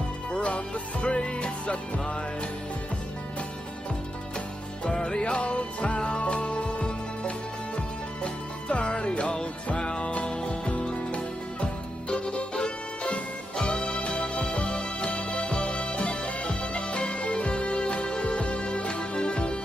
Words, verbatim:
run the streets at night. Dirty old town, dirty old town.